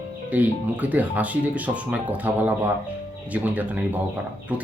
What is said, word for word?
এই মুখেতে হাসি রেখে সবসময় কথা বলা বা জীবনযাত্রায় নির্বাহ করা।